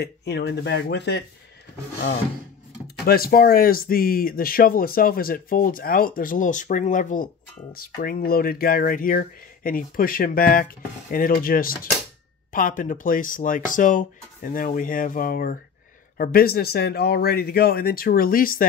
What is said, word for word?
you know, in the bag with it. Um, but as far as the the shovel itself, as it folds out, there's a little spring level, spring loaded guy right here, and you push him back, and it'll just pop into place like so. And now we have our our business end all ready to go. And then to release that,